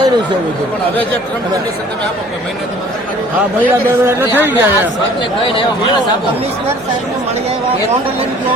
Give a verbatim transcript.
પણ હવે જે ટ્રમ્પ કન્ડિશન તમે આપો કે મહિનાથી હા મહિના બે મહિના થઈ ગયા.